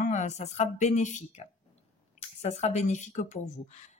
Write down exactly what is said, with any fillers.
ça sera bénéfique. Ça sera bénéfique pour vous.